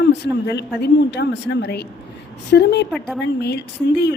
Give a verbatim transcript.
வசனம் முதல் பதிமூன்றாம் வசனம் வரை. சிறுமைப்பட்டவன் மேல் சிந்தையுள்ள